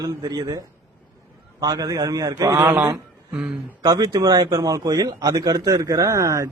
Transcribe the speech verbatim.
தெரியுது, பார்க்கறதுக்கு அருமையா இருக்கு. கவி திமிராய பெருமாள் கோயில், அதுக்கு அடுத்து இருக்கிற